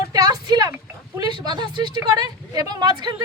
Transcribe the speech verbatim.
করতে আসছিলাম, পুলিশ বাধা সৃষ্টি করে এবং মাঝখান